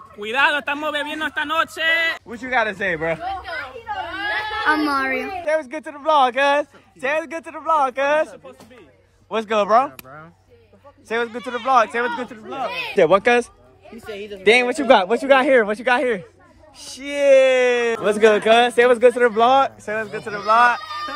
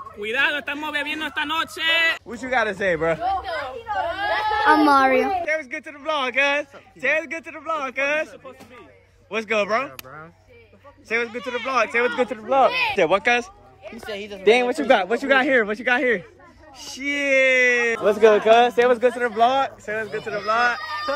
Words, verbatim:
Cuidado, estamos bebiendo esta noche. What you gotta say, bro? I'm Mario. Say what's good to the vlog, cuz. Say what's good to the vlog, cuz. What's good, bro? Yeah, bro? Say what's good to the vlog. Say what's good to the vlog. Yeah, what, cuz? He said he just Dang, what you got? What you got here? What you got here? Shit. What's good, cuz? Say what's good to the vlog. Say what's good to the vlog.